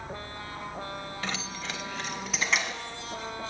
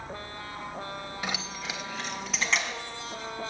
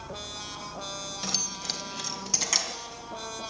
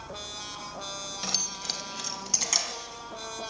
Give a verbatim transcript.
(no speech)